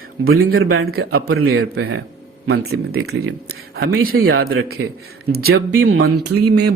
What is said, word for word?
Bollinger band के upper layer पे है, मंथली में देख लीजिए। हमेशा याद रखें, जब भी मंथली में